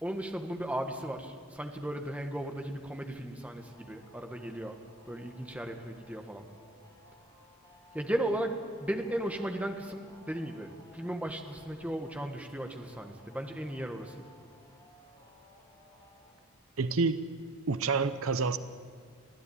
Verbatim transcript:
Onun dışında bunun bir abisi var. Sanki böyle The Hangover'daki bir komedi filmi sahnesi gibi. Arada geliyor. Böyle ilginç yer yapıyor, gidiyor falan. Ya genel olarak benim en hoşuma giden kısım, dediğim gibi, filmin başlangıcındaki o uçağın düştüğü açılış sahnesiydi. Bence en iyi yer orası. Peki uçağın kazası